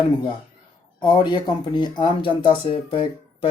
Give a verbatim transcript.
हुआ और ये कंपनी आम जनता से पैक